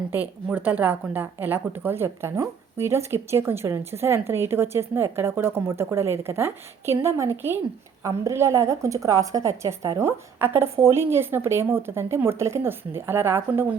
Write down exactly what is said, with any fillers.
అంటే ముడతలు రాకుండా ఎలా కుట్టుకోవాలో చెప్తాను. వీడియో స్కిప్ చేయకుండా చూడండి. చూసారు ఎంత నీట్గా వచ్చేసిందో, ఎక్కడ కూడా ఒక ముడత కూడా లేదు కదా. కింద మనకి అంబ్రిలా లాగా కొంచెం క్రాస్గా కట్ చేస్తారు. అక్కడ ఫోల్డింగ్ చేసినప్పుడు ఏమవుతుందంటే ముడతల కింద వస్తుంది. అలా రాకుండా